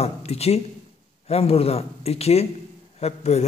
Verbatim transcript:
iki, hem buradan iki, hep böyle